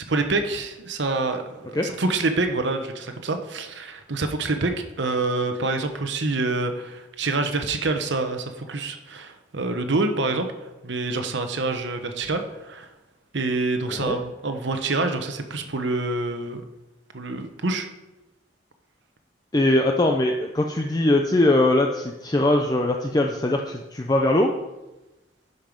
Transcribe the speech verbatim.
C'est pour les pecs, ça, okay. ça focus les pecs, voilà, je vais dire ça comme ça. Donc ça focus les pecs. Euh, par exemple aussi, euh, tirage vertical, ça, ça focus euh, le dos, par exemple. Mais genre c'est un tirage vertical. Et donc c'est un, un mouvement de tirage, donc ça c'est plus pour le, pour le push. Et attends, mais quand tu dis, tu sais, euh, là c'est tirage vertical, c'est-à-dire que tu vas vers le haut?